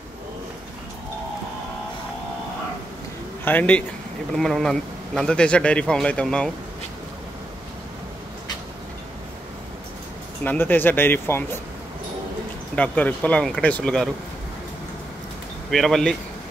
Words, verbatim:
Hi అండి, ఇప్పుడు మనం నందతేజ డైరీ ఫామ్లో అయితే ఉన్నాము. Nandateja dairy farms doctor Vippala Venkateswarlu గారు, వీరవల్లి